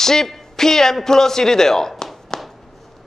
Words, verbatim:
십 피 엠 플러스 일이 돼요.